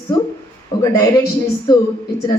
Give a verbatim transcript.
ఒక డైరెక్షన్ ఇస్తూ ఇచ్చిన